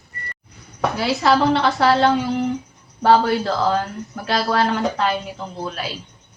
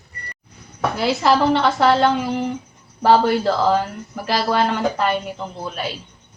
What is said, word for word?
Guys, habang nakasalang yung baboy doon, magagawa naman tayo nitong gulay.